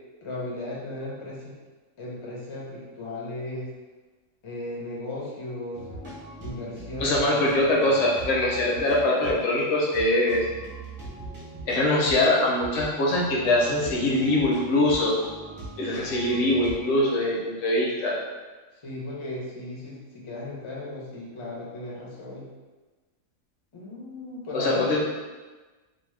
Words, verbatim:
probabilidades de ver empresas, empresas virtuales, eh, negocios, inversiones. O sea, más cualquier otra cosa, renunciar a tener aparatos electrónicos es, es renunciar a muchas cosas que te hacen seguir vivo incluso, que te hacen seguir vivo incluso desde mi punto de vista. Sí, porque si, si, si quedas enfermo, sí, claro, tienes razón. Mm, o sea, ponte,